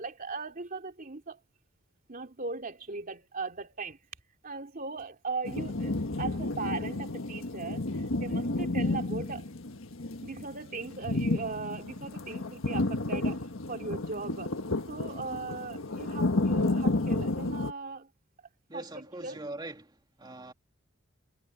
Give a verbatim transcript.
like uh, these are the things uh, not told actually that uh, that time. Uh, so uh, you as a parent, as a teacher, they must to tell about uh, these are the things uh, you uh, these are the things will be affected uh, for your job. So uh, you have you have to tell then uh, Yes, of course, you are right. Uh,